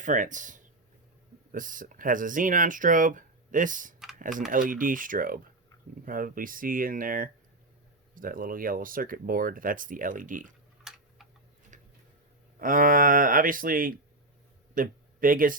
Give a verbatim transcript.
difference. This has a xenon strobe. This has an L E D strobe. You can probably see in there that little yellow circuit board. That's the L E D. Uh, obviously, the biggest